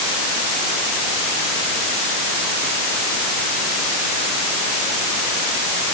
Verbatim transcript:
(no speech)